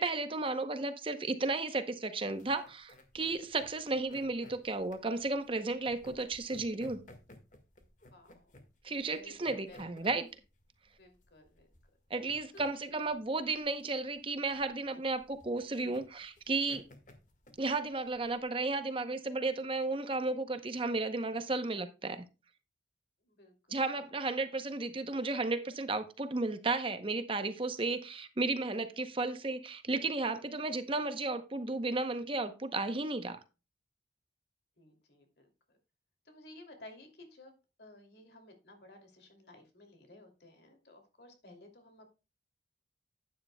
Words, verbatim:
पहले तो मानो मतलब सिर्फ इतना ही सैटिस्फैक्शन था कि सक्सेस नहीं भी मिली तो क्या हुआ? कम से कम प्रेज़ेंट लाइफ़ को तो अच्छे से जी रही हूँ। फ्यूचर किसने देखा है, राइट? बिल्कुल, बिल्कुल। एटलीस्ट कम से कम अब वो दिन नहीं चल रही कि मैं हर दिन अपने आप को कोस रही हूँ कि यहाँ दिमाग लगाना पड़ रहा है, यहाँ दिमाग इससे बढ़िया तो मैं उन कामों को करती जहाँ मेरा दिमाग असल में लगता है। बिल्कुल, जहाँ मैं अपना हंड्रेड परसेंट देती हूँ तो मुझे हंड्रेड परसेंट आउटपुट मिलता है, मेरी तारीफ़ों से, मेरी मेहनत के फल से। लेकिन यहाँ पे तो मैं जितना मर्ज़ी आउटपुट दूँ, बिना मन के आउटपुट आ ही नहीं रहा। जी, जी, बिल्कुल। तो मुझे ये बताइए कि जब अ, ये हम इतना बड़ा डिसीज़न लाइफ में ले रहे होते हैं, तो ऑफ कोर्स पहले तो हम